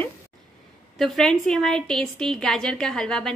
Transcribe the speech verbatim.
तो फ्रेंड्स ये हमारे टेस्टी गाजर का हलवा बन